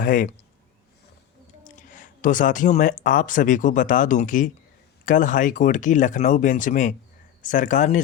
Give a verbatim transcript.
है। तो साथियों, मैं आप सभी को बता दूं कि कल हाई कोर्ट की लखनऊ बेंच में सरकार ने